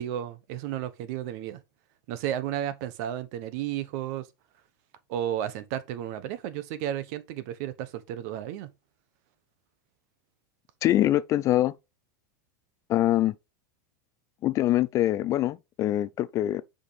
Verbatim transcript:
Digo, es uno de los objetivos de mi vida. No sé, ¿alguna vez has pensado en tener hijos o asentarte con una pareja? Yo sé que hay gente que prefiere estar soltero toda la vida. Sí, lo he pensado. Am, Últimamente, bueno, eh, creo que